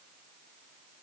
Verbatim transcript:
(no speech)